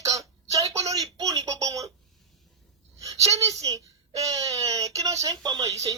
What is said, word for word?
kan ṣe ipò lórí ibú ni gbogbo wọn ṣé nísìn kí ló ṣe ń pọmọ yìí ṣe